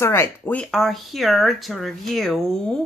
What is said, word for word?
All right, we are here to review